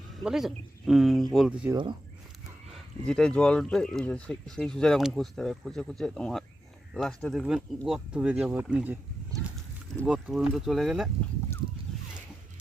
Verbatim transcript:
বলেছ? হুম বলতেছি, ধরো যেটাই জল উঠবে এই যে সেই সোজা এরকম খুঁজতে হবে, খুঁজে খুঁজে তোমার লাস্টে দেখবেন গর্ত বেরিয়ে যাবে, নিচে গর্ত পর্যন্ত চলে গেলে